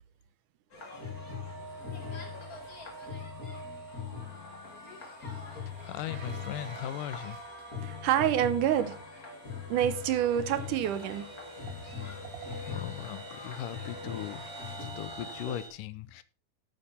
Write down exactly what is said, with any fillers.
Hi, my friend, how are you? Hi, I'm good. Nice to talk to you again. Oh, I'm pretty happy to, to talk with you. I think